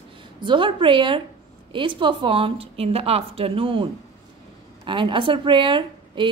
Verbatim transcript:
Zohar prayer is performed in the afternoon and Asr prayer